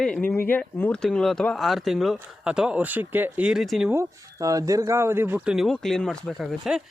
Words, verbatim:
ನಿಮಗೆ ಮೂರು ತಿಂಗಳು ಅಥವಾ ಆರು ತಿಂಗಳು ಅಥವಾ ವರ್ಷಕ್ಕೆ ಈ ರೀತಿ ನೀವು ದೀರ್ಘಾವಧಿ ಬಿಟ್ಟು ನೀವು ಕ್ಲೀನ್ ಮಾಡಿಸ್ಬೇಕಾಗುತ್ತೆ.